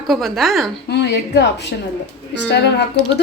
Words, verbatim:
ಹಾಕೋಬೋದಾ? ಹ್ಞೂ, egg optional. ಇಷ್ಟ ಹಾಕೋಬೋದು.